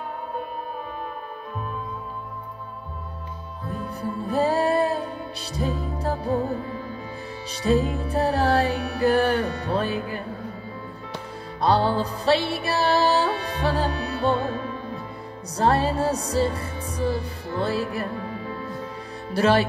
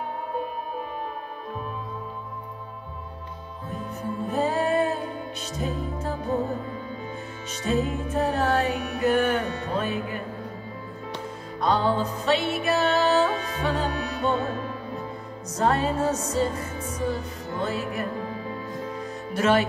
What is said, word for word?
Weg steht der Boy, steht er eingebeugen. Alle Feigen von dem Boy, seine Sicht zu fliegen. Drei